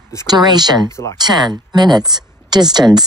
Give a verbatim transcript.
Duration ten minutes. Distance